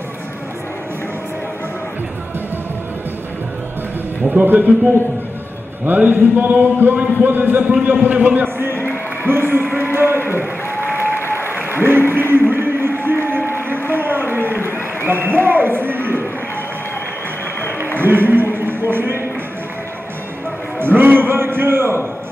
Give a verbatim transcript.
Encore quelques comptes. Allez, je vous demande encore une fois de les applaudir pour les remercier de ce spectacle. Les cris, oui, les cris, les états, les... la voix aussi. Les juges ont tous penché. Le vainqueur